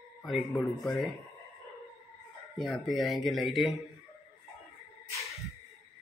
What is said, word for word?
और एक बोर्ड ऊपर है। यहाँ पे आएंगे लाइटें,